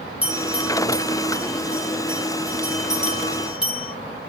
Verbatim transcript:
(no speech)